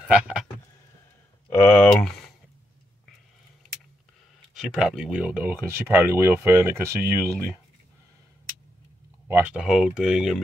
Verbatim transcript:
um, she probably will though, cause she probably will fan it, cause she usually watch the whole thing and